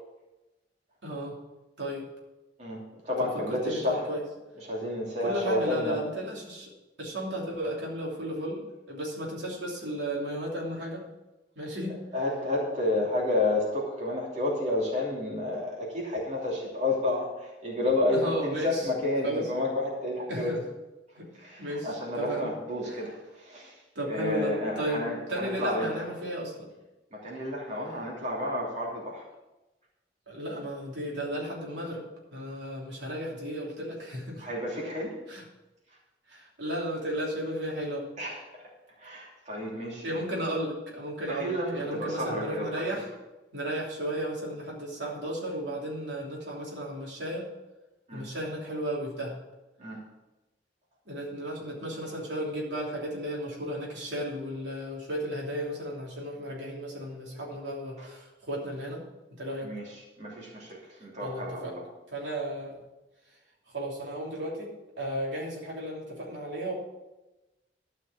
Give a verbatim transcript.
آه، طيب. طبعًا أنت كميات فكّرتني بشيء الشحن كويس. مش عايزين ننساها، كل حاجة، لا، لا، لا، ما الشواحن. تقلقش الش الشنطة هتبقى كاملة وفُل فُل، بس ما تنساش بس ال المايوهات أهم حاجة، ماشي؟ هات هات حاجة ستوك كمان احتياطي علشان أكيد هيتنتش يتقطع يجرى له أي آه، تنساه في ماشي، مكان يبقى خلاص. معاك واحد تاني احتياطي ماشي، عشان الرحلة ما اتفقنا. تبوظ كده. طب حلو ده. آه، طيب هن... تاني ليلة هنطلع إحنا امتى؟ هنعمل فيها إيه أصلًا؟ ما تاني اللي احنا قلنا هنطلع بقى في عرض البحر. لأ، ما دي ده ده لحد المغرب، أنا مش هاريّح دقيقة قُلت لك. هيبقى فيك حلو. لا، لا، ما تقلقش هيبقى فيها حيلة. طيب ماشي. يعني ممكن أقول لك ممكن تاني أقول اللي لك ممكن يعني تبقى ممكن مثلا سهرة نروح كده براحتنا. نريح نريح شوية مثلا لحد الساعة حداشر، وبعدين نطلع مثلا على المشاية. مم. المشاية هناك حلوة أوي في دهب. مم. نت- نتمشى مثلا شوية ونجيب بقى الحاجات اللي هي المشهورة هناك، الشال وال- وشوية الهدايا مثلا عشان واحنا راجعين مثلا لأصحابنا بقى وإخواتنا اللي هنا. أنت رأيك؟ ماشي مفيش مشاكل، يلا نتوكل على اتفقنا. الله. فأنا خلاص أنا هقوم دلوقتي أجهز الحاجة اللي أنا اتفقنا عليها.